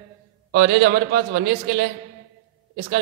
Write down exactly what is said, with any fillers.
और ये जो हमारे पास वन स्केल है इसका